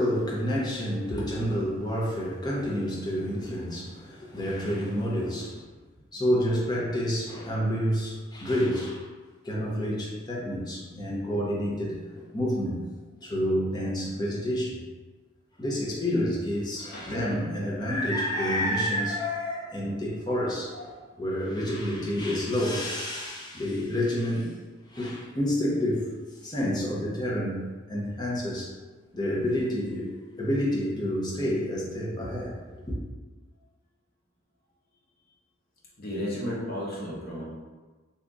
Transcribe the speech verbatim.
The connection to jungle warfare continues to influence their training models. Soldiers practice ambush drills, camouflage techniques, and coordinated movement through dense vegetation. This experience gives them an advantage in missions in thick forests, where visibility is low. The regiment's instinctive sense of the terrain enhances their ability, ability to stay a step ahead. The regiment also brought